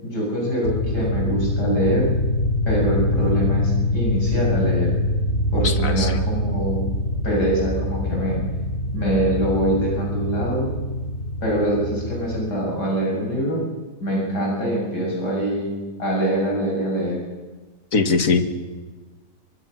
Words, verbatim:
Yo considero que me gusta leer, pero el problema es iniciar a leer, porque me Ostras, da sí. como pereza, como que me, me lo voy dejando a un lado, pero las veces que me he sentado a leer un libro, me encanta y empiezo ahí a leer, a leer y a leer. Sí, sí, sí.